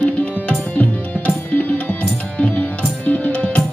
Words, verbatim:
(no speech)